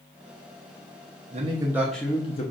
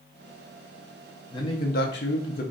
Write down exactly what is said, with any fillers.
Then he conducts you to the